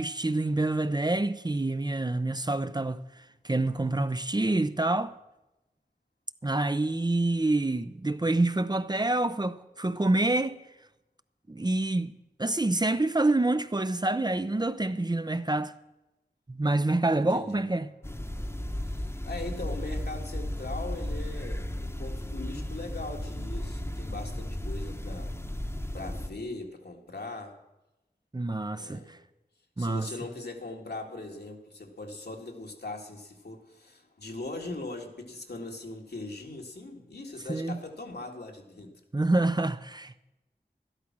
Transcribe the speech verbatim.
vestido em Belvedere, que minha, minha sogra tava querendo comprar um vestido e tal. Aí depois a gente foi pro hotel, foi, foi comer e assim, sempre fazendo um monte de coisa, sabe? Aí não deu tempo de ir no mercado. Mas o mercado é bom? Como é Entendi. que é? É, então, o Mercado Central, ele é um ponto turístico legal de ir, assim, tem bastante coisa para para ver, para comprar, Massa, né? Se você massa. não quiser comprar, por exemplo, você pode só degustar, assim, se for de loja em loja, petiscando, assim, um queijinho, assim, isso, você sai de Sei. café tomado lá de dentro.